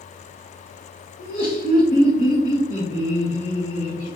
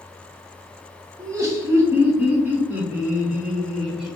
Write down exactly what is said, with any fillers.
(no speech)